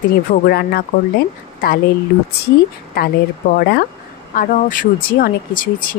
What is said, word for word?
তিনি ভোগ রান্না করলেন, তালের লুচি, তালের বড়া, আরও সুজি, অনেক কিছুই ছিল।